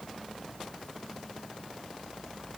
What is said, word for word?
(no speech)